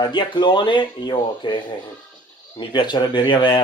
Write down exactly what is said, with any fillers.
Diaclone, io che mi piacerebbe riavere